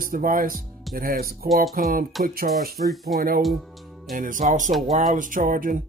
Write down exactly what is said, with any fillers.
device. It has the Qualcomm Quick Charge three point oh, and it's also wireless charging.